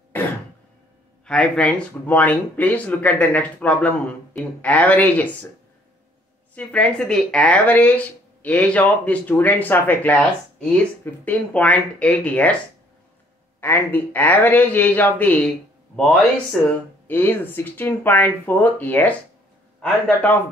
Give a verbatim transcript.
Hi friends, good morning. Please look at the next problem in averages. See friends, the average age of the students of a class is fifteen point eight years and the average age of the boys is sixteen point four years and that of